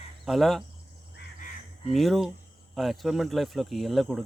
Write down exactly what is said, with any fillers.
అలా మీరు ఆ ఎక్స్పెరిమెంట్ లైఫ్లోకి వెళ్ళకూడదు.